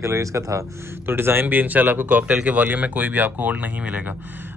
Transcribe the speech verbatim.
Colour इसका था। तो डिज़ाइन भी इंशाल्लाह आपको कॉकटेल के वॉल्यूम में कोई भी आपको ओल्ड नहीं मिलेगा।